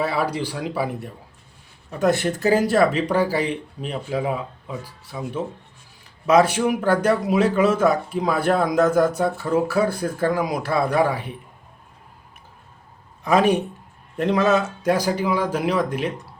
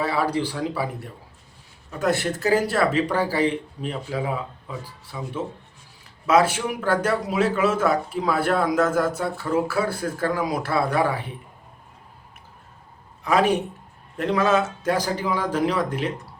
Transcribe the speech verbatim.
आठ दिवसांनी पाणी द्यावं. आता शेतकऱ्यांचे अभिप्राय काही मी आपल्याला सांगतो. बार्शीहून प्राध्यापक मुळे कळवतात की माझ्या अंदाजाचा खरोखर शेतकऱ्यांना मोठा आधार आहे आणि त्यांनी मला त्यासाठी मला धन्यवाद दिले.